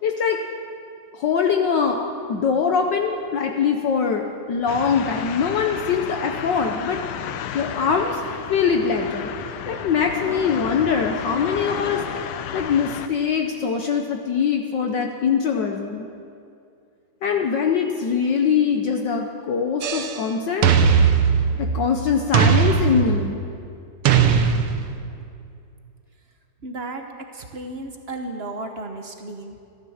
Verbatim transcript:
It's like holding a door open lightly for long time. No one feels the effort, but your arms feel it later. That makes me wonder how many of us like mistake social fatigue for that introversion. And when it's really just the cost of consent, the constant silence in That explains a lot, honestly.